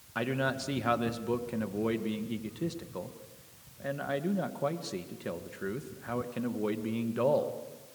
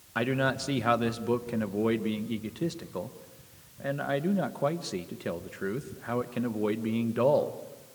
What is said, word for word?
I do not see how this book can avoid being egotistical, and I do not quite see, to tell the truth, how it can avoid being dull